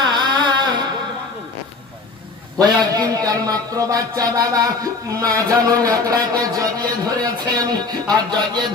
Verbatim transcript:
কয়েকদিন তার মাত্র বাচ্চা বাবা মা যেন নেকড়াকে জড়িয়ে ধরেছেন আর জড়িয়ে